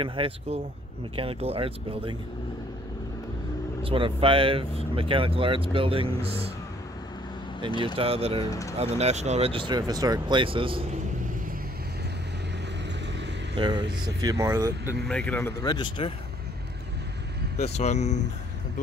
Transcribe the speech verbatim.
In high school mechanical arts building. It's one of five mechanical arts buildings in Utah that are on the National Register of Historic Places. There was a few more that didn't make it onto the register. This one